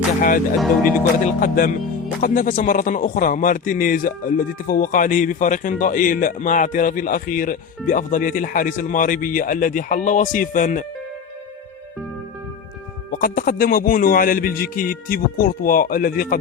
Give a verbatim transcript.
الاتحاد الدولي لكرة القدم. وقد نافس مرة أخرى مارتينيز الذي تفوق عليه بفارق ضئيل مع اعتراف الأخير بأفضلية الحارس المغربي الذي حل وصيفا. وقد تقدم بونو على البلجيكي تيبو كورتوا الذي قد